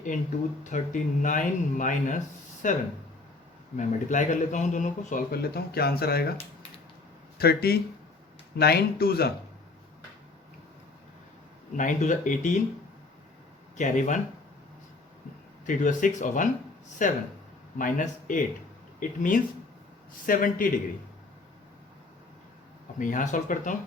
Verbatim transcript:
Into thirty nine minus seven, मैं multiply कर लेता हूँ दोनों को, सॉल्व कर लेता हूँ, क्या आंसर आएगा, थर्टी नाइन टू ज़ा नाइन टू ज़ा eighteen, carry one, three to ज़ा सिक्स और one seven, minus eight, it means seventy degree. अब मैं यहाँ सॉल्व करता हूँ,